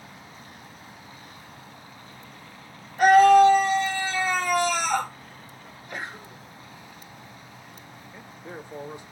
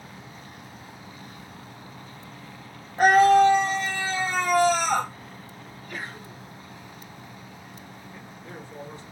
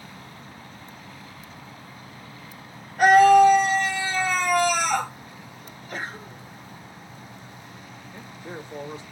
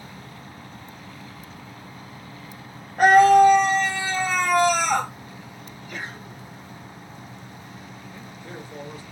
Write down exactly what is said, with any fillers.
Beautiful.